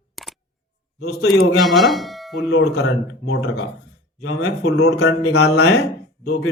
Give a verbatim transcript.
दोस्तों ये हो गया हमारा फुल लोड करंट मोटर का। जो हमें फुल लोड करंट निकालना है दो